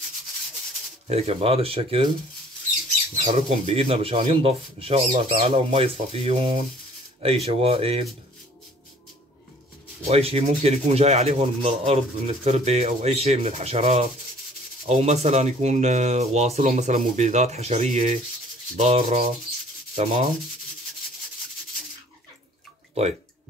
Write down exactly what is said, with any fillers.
هيك بهذا الشكل نحركهم بايدنا مشان ينضف ان شاء الله تعالى وما يصفى فيهم اي شوائب واي شيء ممكن يكون جاي عليهم من الارض من التربه او اي شيء من الحشرات، او مثلا يكون واصلهم مثلا مبيدات حشريه ضاره. تمام. طيب